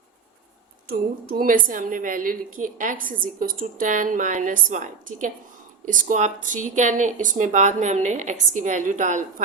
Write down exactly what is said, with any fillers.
To to में से हमने वैल्यू लिखी x is equal to ten minus Y, ठीक है। इसको आप थ्री कहने, इसमें बाद में हमने x की वैल्यू डाल